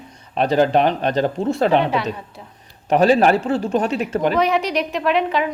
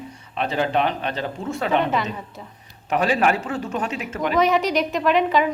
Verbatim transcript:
আর যারা ডান আর যারা পুরুষ তারা ডান হাতে, তাহলে নারী পুরুষ দুটো হাতই দেখতে পারেন, উভয় হাতই দেখতে পারেন, কারণ